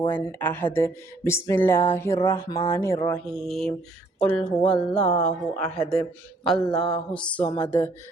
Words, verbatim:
അഹദ്. ബിസ്മില്ലാഹിർ റഹ്മാനിർ റഹീം. ഖുൽ ഹുവല്ലാഹു അഹദ് അല്ലാഹുസ് സ്വമദ്